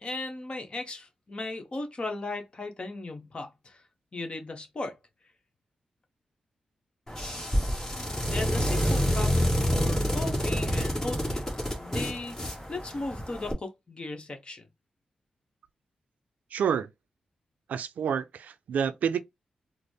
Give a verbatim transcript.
And my ex my ultra light titanium pot. You need the spork. And a simple cup for coffee and oatmeal. They let's move to the cook gear section. Sure, a spork, the